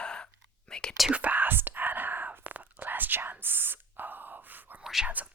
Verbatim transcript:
make it too fast and have less chance of, or more chance of